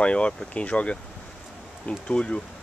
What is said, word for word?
maior para quem joga entulho